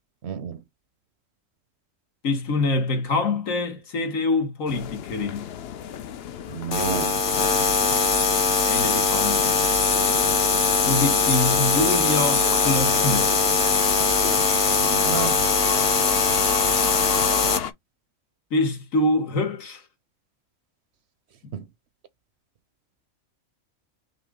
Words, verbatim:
Mhm. Bist du eine bekannte C D U-Politikerin? Nee. Eine bekannte. Du bist die Julia Klöckner. Nein. Bist du hübsch?